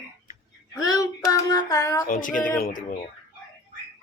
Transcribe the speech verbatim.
Yung pangakala ko. Oh, chicken, tingnan mo, tingnan mo.